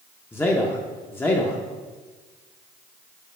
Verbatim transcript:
Zaira, Zaira.